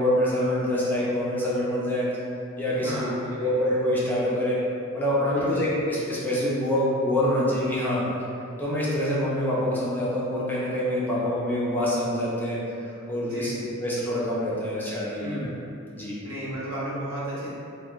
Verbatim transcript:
Government servant plus like government servant बन जाए या किसी भी कंपनी कोई स्टार्टअप करे, मतलब अपना भी तो कुछ एक स्पे स्पेसिफिक गो गोल होना चाहिए कि हाँ, तो मैं इस तरह से मम्मी-पापा को समझाता हूँ और कहीं न कहीं मेरे पापा-मम्मी वो बात समझ जाते हैं और जी। फीस वैसे थोड़ा कम रहता है शादी वगैरह में। जी। नहीं मतलब आपने बहुत अच्छी